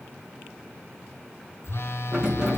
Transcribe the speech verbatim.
Thank